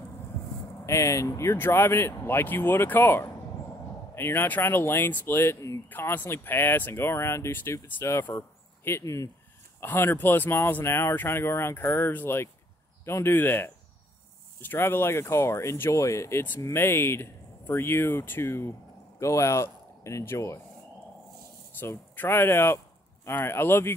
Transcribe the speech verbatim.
and you're driving it like you would a car. And you're not trying to lane split and constantly pass and go around and do stupid stuff or hitting one hundred plus miles an hour trying to go around curves. Like, don't do that. Just drive it like a car. Enjoy it. It's made for you to go out and enjoy. So try it out. All right. I love you.